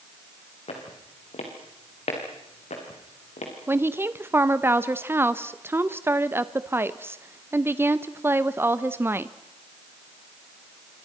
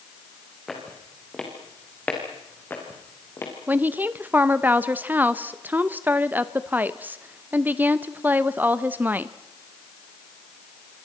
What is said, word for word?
When he came to Farmer Bowser's house, Tom started up the pipes and began to play with all his might.